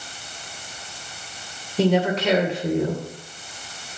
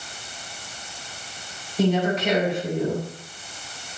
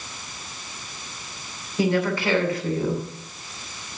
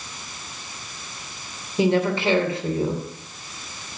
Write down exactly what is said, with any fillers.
He never cared for you.